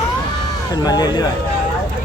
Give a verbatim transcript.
ขึ้นมาเรื่อยๆ